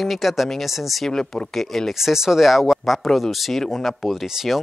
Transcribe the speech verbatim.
La técnica también es sensible porque el exceso de agua va a producir una pudrición